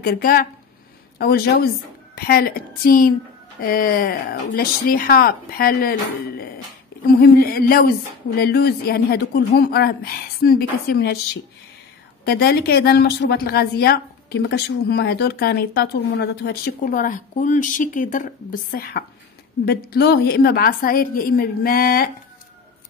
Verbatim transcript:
كركاع او الجوز بحال التين آه ولا الشريحه بحال المهم اللوز ولا اللوز، يعني هادو كلهم راه احسن بكثير من هذا الشيء. كذلك ايضا المشروبات الغازيه كما كتشوفوا هما هادو الكانيطات والمناضات وهذا الشيء كله راه كل شيء كيضر بالصحه. بدلوه يا اما بعصائر يا اما بماء